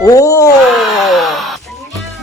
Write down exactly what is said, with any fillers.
오.